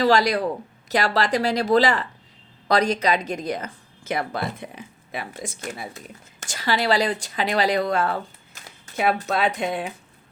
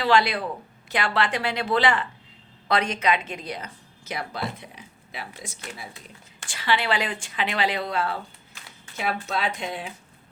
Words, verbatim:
वाले हो। क्या बात है, मैंने बोला और ये कार्ड गिर गया। क्या बात है, टेम्परेस की एनर्जी। छाने वाले हो, छाने वाले हो आप। क्या बात है।